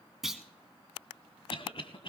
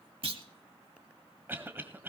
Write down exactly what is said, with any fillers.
(no speech)